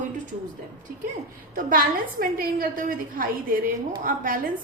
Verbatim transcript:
To choose them, ठीक है। तो बैलेंस मेंटेन करते हुए दिखाई दे रहे हो आप, बैलेंस